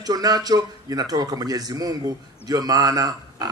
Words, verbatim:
nacho inatoka kwa Mwenyezi Mungu, ndio maana